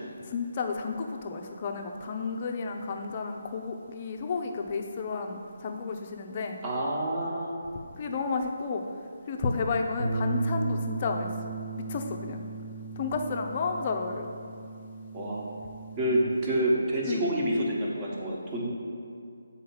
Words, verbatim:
진짜 그 장국부터 맛있어. 그 안에 막 당근이랑 감자랑 고기, 소고기 그 베이스로 한 장국을 주시는데 아 그게 너무 맛있고, 그리고 더 대박인 거는 반찬도 진짜 맛있어. 미쳤어 그냥. 돈가스랑 너무 잘 어울려. 와, 그, 그 돼지고기 미소 된장국 같은 거 돈